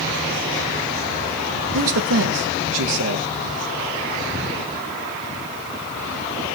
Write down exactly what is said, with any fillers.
"Where's the fence?" she said.